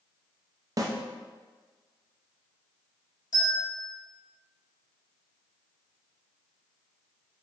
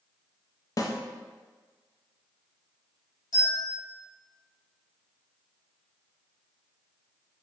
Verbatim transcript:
(no speech)